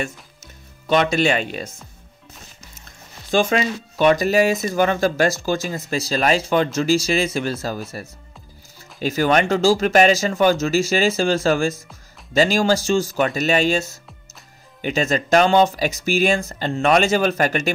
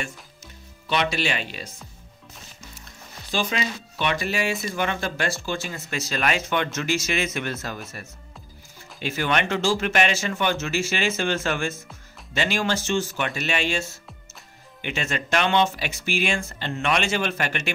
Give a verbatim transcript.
Kautilya I A S. So friend, Kautilya I A S is one of the best coaching specialized for judiciary civil services. If you want to do preparation for judiciary civil service, then you must choose Kautilya I A S. It has a term of experience and knowledgeable faculty